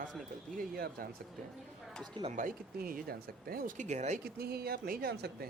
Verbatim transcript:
सांस निकलती है ये आप जान सकते हैं, उसकी लंबाई कितनी है ये जान सकते हैं, उसकी गहराई कितनी है ये आप नहीं जान सकते हैं।